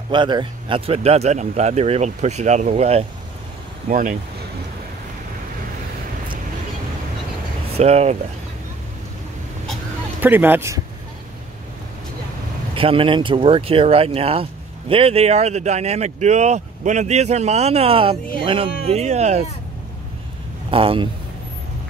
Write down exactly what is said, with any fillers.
weather. That's what does it. I'm glad they were able to push it out of the way. Morning. So, the, pretty much coming into work here right now. There they are, the dynamic duo. Buenos dias, hermana. Buenos dias. Um,